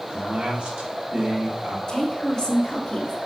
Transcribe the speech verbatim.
Last day out. Take her some cookies.